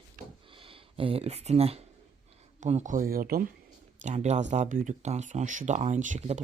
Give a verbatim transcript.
Ee, üstüne bunu koyuyordum. Yani biraz daha büyüdükten sonra şu da aynı şekilde.